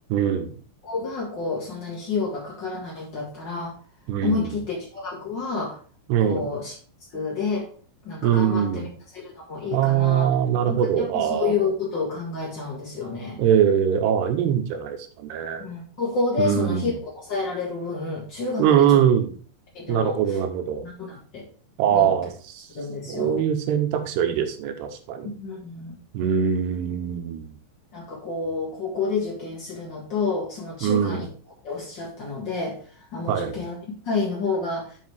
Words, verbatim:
うん。ここがこうそんなに費用がかからないんだったら、思い切っうん。て中学はうん。こう私立でなんうか頑張ってみん。させるのもいいかな。ああ、なるほど。やっぱそういうあことを考えちゃうんですよあ、えね。え、ああ、いいんじゃないですかね。うん、ここでその費用うん。を抑えられる分、中う学でちょっとん、うん。見てもなるほど、なるほど。なんだって思っああ、てるんですよ。そういう選択肢はいいですね、確かに。うん、うーん。なんかこう、高校で受験するのと、その中間一うん。個っておっしゃったので、あ、もう受はい。験いっかいの方が